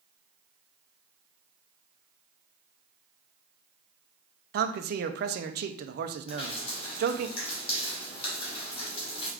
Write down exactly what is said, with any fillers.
Tom could see her pressing her cheek to the horse's nose, stroking...